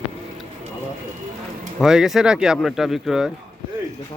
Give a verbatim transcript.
হয়ে গেছে নাকি আপনারটা বিক্রয়?